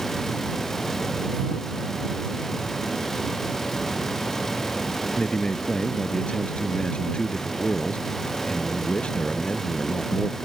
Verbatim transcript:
Nippy made claims about the attempts to imagine two different worlds, and in which there are men who are not more